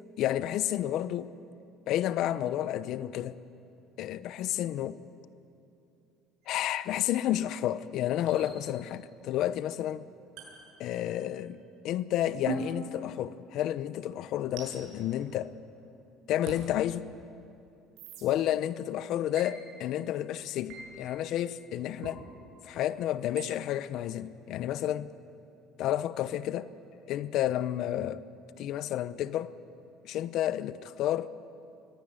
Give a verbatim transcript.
يعني بحس إنه برضو بعيدا بقى عن موضوع الأديان وكده، آه، بحس إنه بحس إن إحنا مش أحرار. يعني أنا هقول لك مثلا حاجة دلوقتي مثلا، آه، أنت يعني إيه إن أنت تبقى حر؟ هل إن أنت تبقى حر ده مثلا إن أنت تعمل اللي أنت عايزه، ولا ان انت تبقى حر ده ان انت ما تبقاش في سجن؟ يعني انا شايف ان احنا في حياتنا ما بنعملش اي حاجه احنا عايزينها. يعني مثلا تعالى فكر فيها كده، انت لما بتيجي مثلا تكبر، مش انت اللي بتختار